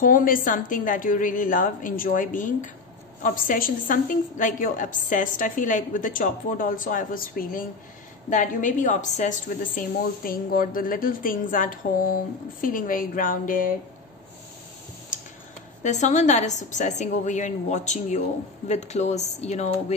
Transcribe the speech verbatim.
Home is something that you really love, enjoy being. Obsession is something like you're obsessed. I feel like with the chop wood also, I was feeling that you may be obsessed with the same old thing or the little things at home, feeling very grounded. There's someone that is obsessing over you and watching you with close, you know, with